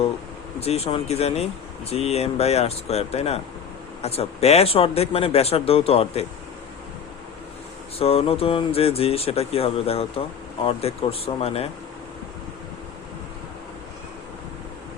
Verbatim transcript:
জি সমান কি জানি, G M by R square, তাই না? আচ্ছা, ব্যাস অর্ধেক মানে ব্যাসার্ধও তো অর্ধেক। সো নতুন যে জি সেটা কি হবে দেখো তো, অর্ধেক করছো মানে